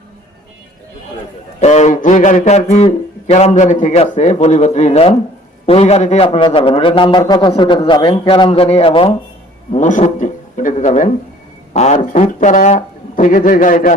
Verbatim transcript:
যে গাড়িটা আর কি কেরামজানি থেকে আছে বলিভদ্র ইউনিয়ন, ওই গাড়িতে আপনারা যাবেন। ওটার নাম্বার কত আছে ওটাতে যাবেন, কেরামজানি এবং মুসুদ্দি ওটাতে যাবেন। আর দুধপাড়া থেকে যে গাড়িটা